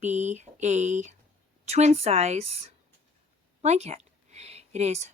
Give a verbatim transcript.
be a twin size blanket. It is